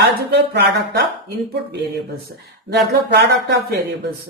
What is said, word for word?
Logical product of input variables. இந்த இடத்துல product of variables